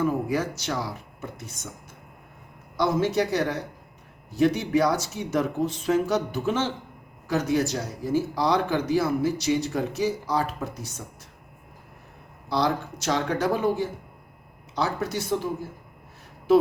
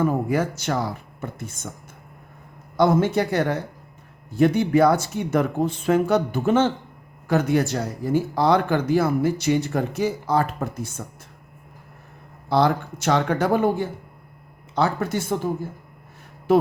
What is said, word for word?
हो गया चार प्रतिशत। अब हमें क्या कह रहा है, यदि ब्याज की दर को स्वयं का दुगना कर दिया जाए, यानी आर कर दिया हमने चेंज करके आठ प्रतिशत, आर चार का डबल हो गया, आठ प्रतिशत हो गया,